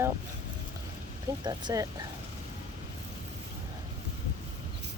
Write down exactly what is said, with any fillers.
I think that's it.